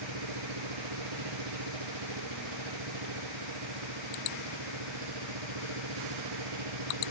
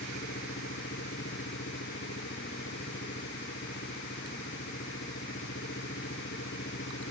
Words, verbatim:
(no speech)